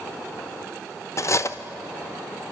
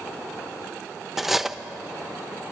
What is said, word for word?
(no speech)